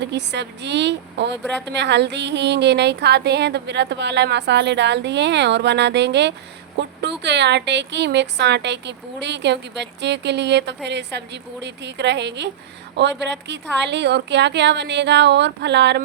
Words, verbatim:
की सब्जी और व्रत में हल्दी हींग नहीं खाते हैं तो व्रत वाला मसाले डाल दिए हैं। और बना देंगे कुट्टू के आटे की मिक्स आटे की पूड़ी, क्योंकि बच्चे के लिए तो फिर सब्जी पूड़ी ठीक रहेगी। और व्रत की थाली और क्या क्या बनेगा और फलार